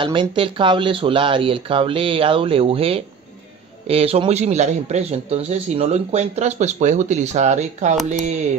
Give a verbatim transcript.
Realmente el cable solar y el cable A W G eh, son muy similares en precio, entonces si no lo encuentras pues puedes utilizar el cable